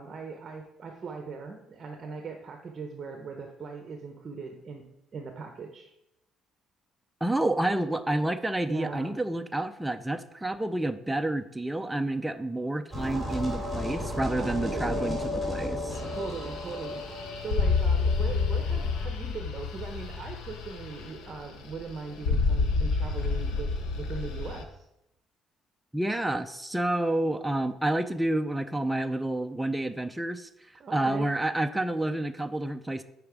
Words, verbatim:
I, I, I fly there, and, and I get packages where, where the flight is included in, in the package. Oh, I, li- I like that idea. I Yeah. need to look out for that because that's probably a better deal. I'm gonna get more time in the place rather than the traveling to the place. Totally, totally. So, like, um, where, where have, have you been though? Because I mean, I personally uh, wouldn't mind doing some, some traveling with, within the U S. Yeah, so um, I like to do what I call my little one day adventures, uh, Okay. where I, I've kind of lived in a couple different places